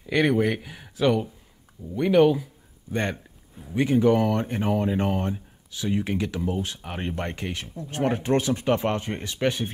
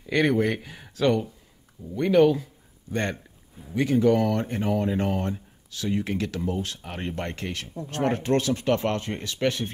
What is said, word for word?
Anyway, so we know that we can go on and on and on so you can get the most out of your bikecation. Right. Just want to throw some stuff out here, especially if